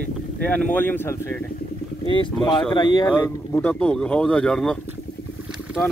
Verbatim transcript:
ਤੇ ਅਨਮੋਲੀਅਮ ਸਲਫੇਟ ਇਹ ਇਸਤੇਮਾਲ ਕਰਾਈਏ ਹਲੇ ਬੂਟਾ ਧੋ ਕੇ ਖਾਓ ਦਾ ਜੜਨਾ